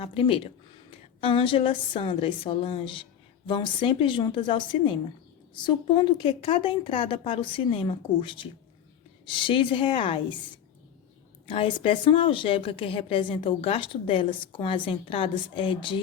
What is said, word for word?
A primeira. Ângela, Sandra e Solange vão sempre juntas ao cinema. Supondo que cada entrada para o cinema custe X reais, a expressão algébrica que representa o gasto delas com as entradas é de